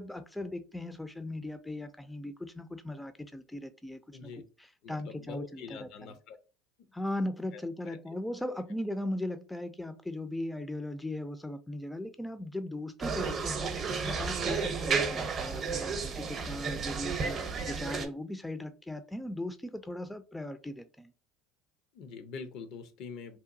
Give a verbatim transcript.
तो अक्सर देखते हैं सोशल मीडिया पे या कहीं भी कुछ न कुछ मज़ाकें चलती रहती है, कुछ न जी, कुछ टाँग मतलब खिंचाव बहुत ही चलता ज़्यादा रहता है। नफ़रत हाँ, नफ़रत चलता रहता है, वो सब अपनी जगह मुझे लगता है कि आपके जो भी आइडियोलॉजी है वो सब अपनी जगह, लेकिन आप जब दोस्ती पे आते हैं ना, तहाँ वो सब साइड पे आता है। अपनी राजनीतिक अपना जो भी अपना विचार है वो भी साइड रख के आते हैं और दोस्ती को थोड़ा-सा प्रायोरिटी देते हैं। जी, बिल्कुल दोस्ती में